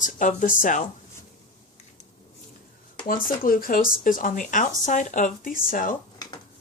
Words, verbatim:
of the cell. Once the glucose is on the outside of the cell,